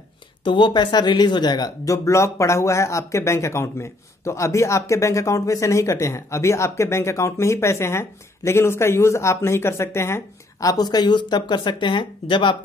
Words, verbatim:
तो वो पैसा रिलीज हो जाएगा जो ब्लॉक पड़ा हुआ है आपके बैंक अकाउंट में। तो अभी आपके बैंक अकाउंट में से नहीं कटे हैं, अभी आपके बैंक अकाउंट में ही पैसे हैं, लेकिन उसका यूज आप नहीं कर सकते हैं। आप उसका यूज तब कर सकते हैं जब आप